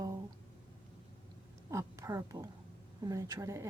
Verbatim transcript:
a purple. I'm going to try to